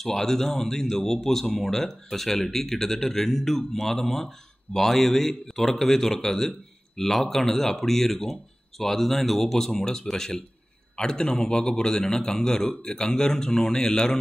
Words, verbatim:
So அதுதான் வந்து இந்த ஓப்போசமோட ஸ்பெஷாலிட்டி. கிட்டத்தட்ட ரெண்டு மாதமாக வாயவே திறக்கவே திறக்காது, லாக் ஆனது அப்படியே இருக்கும். ஸோ அதுதான் இந்த ஓப்போசமோட ஸ்பெஷல். அடுத்து நம்ம பார்க்க போகிறது என்னென்னா கங்காரு. கங்காருன்னு சொன்னோடனே எல்லாரும்